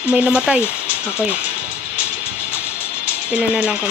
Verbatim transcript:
May namatay. Okay. Pila na lang kami.